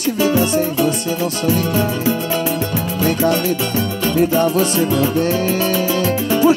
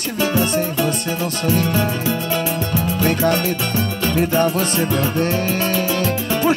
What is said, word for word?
Vida sem você não sou ninguém. Vem cá, me dá, me dá você, meu bem.